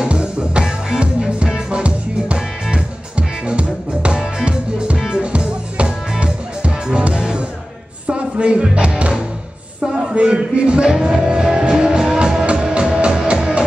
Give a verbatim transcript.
Softly, softly, be back.